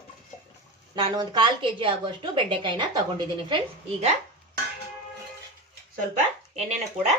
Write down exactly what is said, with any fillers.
ನಾನು ಒಂದು ಕಾಲು K G ಆಗುವಷ್ಟು ಬೆಂಡೆಕಾಯಿನ ತಗೊಂಡಿದ್ದೀನಿ ಫ್ರೆಂಡ್ಸ್. ಈಗ ಸ್ವಲ್ಪ ಎಣ್ಣೆನ ಕೂಡ